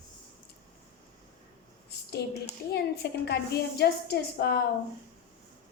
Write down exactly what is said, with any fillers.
Stability, and second card we have Justice. Wow.